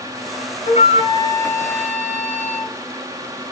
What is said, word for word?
(no speech)